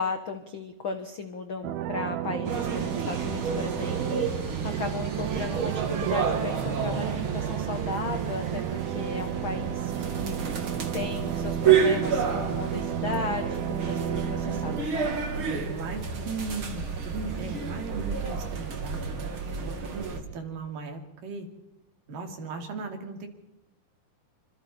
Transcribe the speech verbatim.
relatam que quando se mudam para países como os Estados Unidos, por exemplo, acabam encontrando uma dificuldade para encontrar uma alimentação saudável, até porque é um país que tem os seus problemas com obesidade, com processado e tudo mais. Estando lá uma época e, nossa, não acha nada que não tem